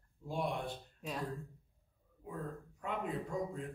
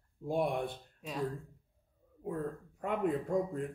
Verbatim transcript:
laws yeah. were, were probably appropriate